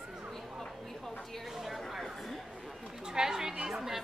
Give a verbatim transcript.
We hold, we hold dear in our hearts. We treasure these memories.